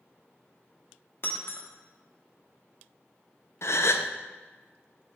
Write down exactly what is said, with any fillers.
(no speech)